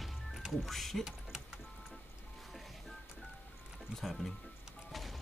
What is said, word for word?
Oh shit. What's happening?